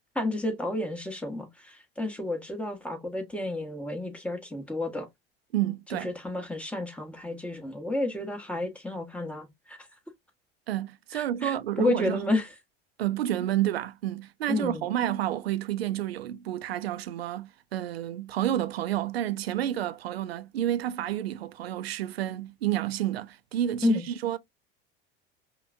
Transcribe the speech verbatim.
看这些导演是什么，但是我知道法国的电影文艺片儿挺多的，嗯，对。就是他们很擅长拍这种的，我也觉得还挺好看的啊。嗯，就是说不如果是会觉得闷。呃，不觉得闷，对吧？嗯，那就是侯嗯麦的话，我会推荐，就是有一部它叫什么，呃，朋友的朋友，但是前面一个朋友呢，因为它法语里头朋友是分阴阳性的，第一个其实嗯是说